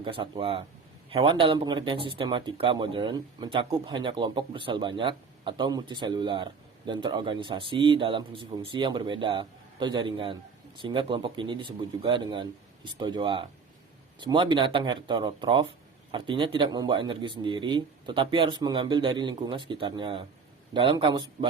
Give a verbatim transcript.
Satwa. Hewan dalam pengertian sistematika modern mencakup hanya kelompok bersel banyak atau multiselular dan terorganisasi dalam fungsi-fungsi yang berbeda atau jaringan, sehingga kelompok ini disebut juga dengan histozoa. Semua binatang heterotrof artinya tidak membawa energi sendiri, tetapi harus mengambil dari lingkungan sekitarnya. Dalam kamus